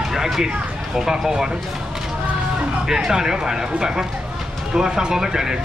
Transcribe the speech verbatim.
อังกฤษของปากคอนะเปลี่ยนต้าเนื้อผ่านนะผู้แบบว่าตัวสร้างก็ไม่จ่ายเลย